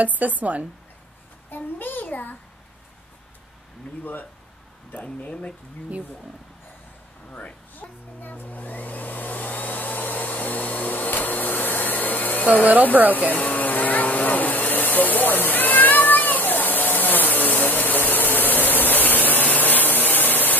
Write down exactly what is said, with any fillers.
What's this one? The Miele. Miele Dynamic U one. Alright. It's a little broken. The one.